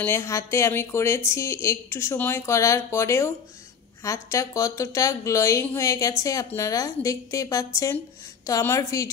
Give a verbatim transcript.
মানে হাতে আমি করেছি একটু সময় করার পরেও হাতটা কতটা গ্লোয়িং হয়ে গেছে আপনারা দেখতেই পাচ্ছেন। তো আমার ভিডিও